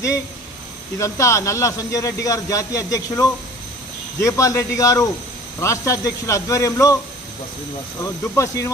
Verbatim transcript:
ఇదంతా నల్ల సంజయ్ రెడ్డి గారు జాతీయ అధ్యక్షులు, జయపాల్ రెడ్డి గారు రాష్ట్ర అధ్యక్షుల ఆధ్వర్యంలో దుబ్బ శ్రీనివాస్